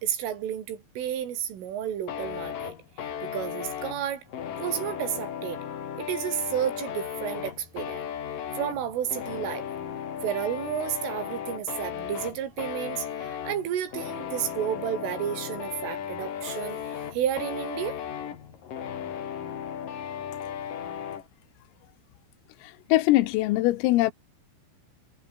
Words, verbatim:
struggling to pay in a small local market because his card was not accepted. It is a such a different experience from our city life where almost everything except digital payments. And do you think this global variation affect adoption here in India? Definitely, another thing